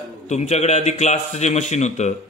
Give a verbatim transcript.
तुमच्याकडे आधी क्लासचं जे मशीन होतं